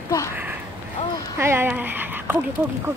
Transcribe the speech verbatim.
봐. 어. 야야야야, 거기 거기 거기.